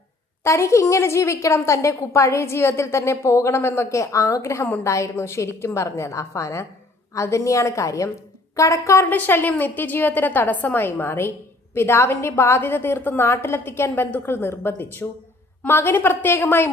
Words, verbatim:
തനിക്ക് ഇങ്ങനെ ജീവിക്കണം, തൻ്റെ പഴയ ജീവിതത്തിൽ തന്നെ പോകണമെന്നൊക്കെ ആഗ്രഹമുണ്ടായിരുന്നു ശരിക്കും പറഞ്ഞാൽ അഫാന്. അതുതന്നെയാണ് കാര്യം. കടക്കാരുടെ ശല്യം നിത്യജീവിതത്തിന് തടസ്സമായി മാറി. പിതാവിന്റെ ബാധ്യത തീർത്ത് നാട്ടിലെത്തിക്കാൻ ബന്ധുക്കൾ നിർബന്ധിച്ചു. മകന് പ്രത്യേകമായി